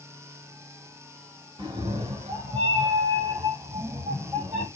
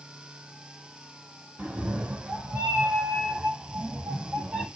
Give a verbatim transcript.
(no speech)